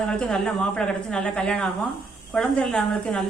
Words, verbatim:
நல்ல மாப்பிள்ளை கிடைச்சி நல்ல கல்யாணம் ஆகும். குழந்தை இல்லாதவங்களுக்கு நல்ல